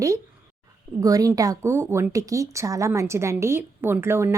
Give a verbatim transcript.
గోరింటాకు ఒంటికి చాలా మంచిదండి. ఒంట్లో ఉన్న